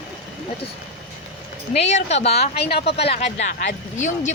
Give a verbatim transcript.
Ito, mayor ka ba? Ay, nakapapalakad-lakad. Yung jeep